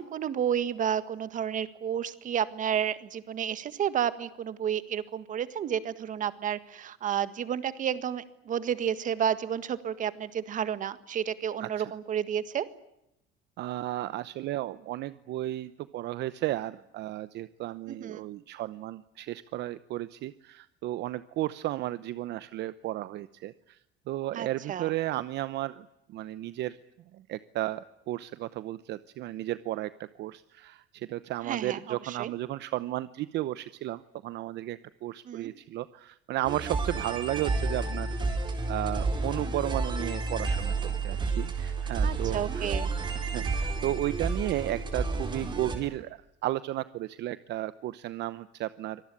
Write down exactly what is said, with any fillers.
কোনো বই বা কোনো ধরনের কোর্স কি আপনার জীবনে এসেছে? বা আপনি কোনো বই এরকম পড়েছেন যেটা ধরুন আপনার আ জীবনটাকে একদম বদলে দিয়েছে বা জীবন সম্পর্কে আপনার যে ধারণা সেটাকে আচ্ছা। অন্যরকম করে দিয়েছে? আ আসলে অ অনেক বই তো পড়া হয়েছে। আর আ যেহেতু আমি হু, হু। ওই সম্মান শেষ করাই করেছি, তো অনেক কোর্সও আমার জীবনে আসলে পড়া হয়েছে। তো এর আচ্ছা। ভিতরে আমি আমার মানে নিজের একটা কোর্সের কথা বলতে চাচ্ছি। মানে নিজের পড়া একটা কোর্স। সেটা হচ্ছে হ্যাঁ, আমাদের হ্যাঁ, যখন অবশ্যই। আমরা যখন সম্মান তৃতীয় বর্ষে ছিলাম, তখন আমাদেরকে একটা কোর্স হুম। করিয়েছিল। মানে আমার সবচেয়ে ভালো লাগে হচ্ছে যে আপনার আ অণুপরমাণু নিয়ে পড়াশোনা করতে আরকি। হ্যাঁ, তো আচ্ছা, ওকে। হ্যাঁ, তো ওইটা নিয়ে একটা খুবই গভীর আলোচনা করেছিল। একটা কোর্সের নাম হচ্ছে আপনার